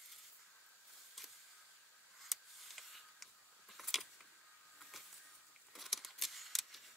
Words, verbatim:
(no speech)